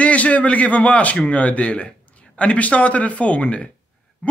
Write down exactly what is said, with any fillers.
Deze wil ik even een waarschuwing uitdelen. En die bestaat uit het volgende.